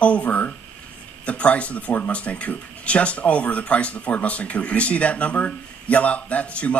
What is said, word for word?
over the price of the Ford Mustang Coupe. Just over the price of the Ford Mustang Coupe. When you see that number, yell out, that's too much.